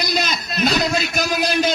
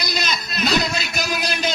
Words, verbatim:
നടപടിക്രമങ്ങളുണ്ട്.